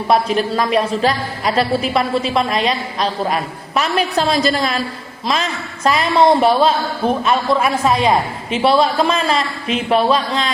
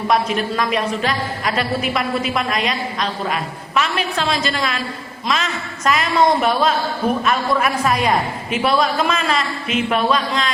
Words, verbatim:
empat jilid enam yang sudah ada kutipan-kutipan ayat Al-Quran. Pamit sama jenengan, mah saya mau bawa bu Al-Quran saya, dibawa kemana? Dibawa